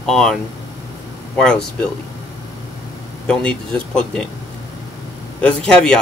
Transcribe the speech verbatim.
on wireless ability. Don't need to just plug it in. There's a caveat